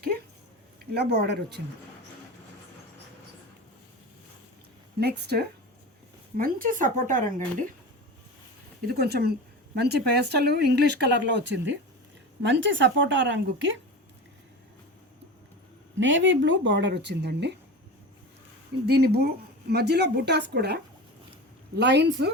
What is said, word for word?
ఇలా బార్డర్ వచ్చింది. నెక్స్ట్ మంచి సపోటా రంగు అండి. ఇది కొంచెం మంచి పేస్టల్ ఇంగ్లీష్ కలర్లో వచ్చింది. మంచి సపోటా రంగుకి నేవీ బ్లూ బార్డర్ వచ్చిందండి. దీని బు మధ్యలో బుటాస్ కూడా లైన్స్